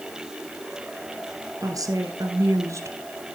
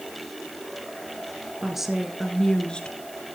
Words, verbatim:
I say amused.